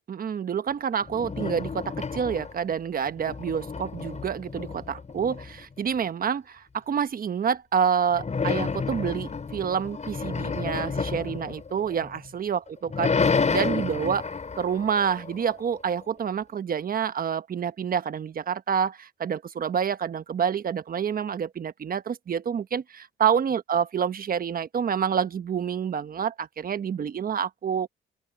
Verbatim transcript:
Mhm, dulu kan karena aku tinggal di kota kecil ya Kak, dan nggak ada bioskop juga gitu di kotaku. Jadi memang aku masih inget, eee, ayahku tuh beli film VCD-nya si Sherina itu yang asli waktu itu kan, dan dibawa ke rumah. Jadi aku ayahku tuh memang kerjanya, eee, pindah-pindah, kadang di Jakarta, kadang ke Surabaya, kadang ke Bali, kadang ke mana, jadi memang agak pindah-pindah. Terus dia tuh mungkin tahu nih, eee, film si Sherina itu memang lagi booming banget, akhirnya dibeliin lah aku.